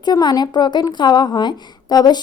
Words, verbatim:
উচ্চমানের প্রোটিন খাওয়া হয় তবে